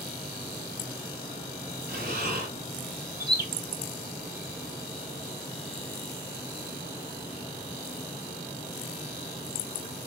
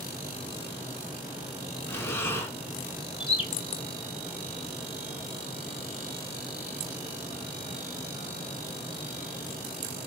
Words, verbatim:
(no speech)